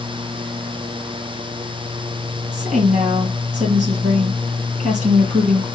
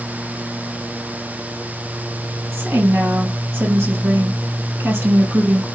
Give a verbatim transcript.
Say now, said Missus Wing, casting an approving